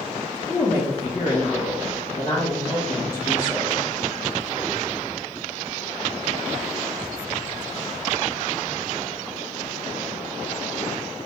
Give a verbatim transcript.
You will make a figure in the world, and I will help you to do so.